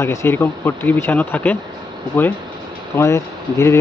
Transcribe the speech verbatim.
থাকে, সেরকম পট্টি বিছানো থাকে উপরে। তোমাদের ধীরে ধীরে